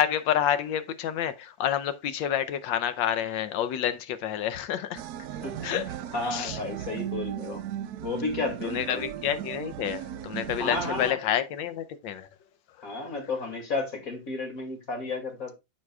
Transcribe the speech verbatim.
आगे पढ़ा रही है कुछ हमें, और हम लोग पीछे बैठ के खाना खा रहे हैं, वो भी लंच के पहले। हाँ भाई सही बोल रहे हो, वो भी क्या दिन तुमने थे। कभी किया कि नहीं थे? तुमने कभी हाँ लंच के पहले हाँ खाया कि नहीं ऐसा टिफिन? हाँ मैं तो हमेशा सेकंड पीरियड में ही खा लिया करता था।